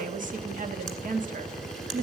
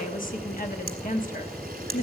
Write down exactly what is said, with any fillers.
was seeking evidence against her.